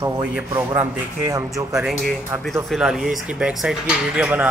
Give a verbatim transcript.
तो वो ये प्रोग्राम देखे हम जो करेंगे। अभी तो फ़िलहाल ये इसकी बैक साइड की वीडियो बना